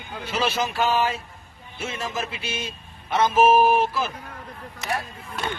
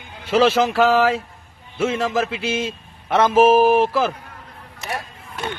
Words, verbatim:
ষোলো সংখ্যায় দুই নম্বর পিটি আরম্ভ কর।